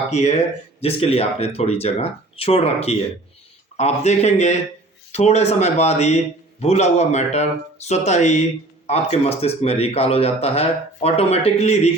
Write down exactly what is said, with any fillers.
की है, जिसके लिए आपने थोड़ी जगह छोड़ रखी है। आप देखेंगे थोड़े समय बाद ही भूला हुआ मैटर स्वतः ही आपके मस्तिष्क में रिकॉल हो जाता है, ऑटोमेटिकली